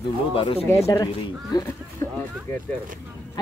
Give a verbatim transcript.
Dulu baru sendiri. Oh, together.